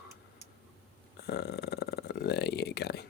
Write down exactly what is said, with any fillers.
Uh, there you go.